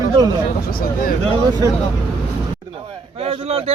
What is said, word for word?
দুলাল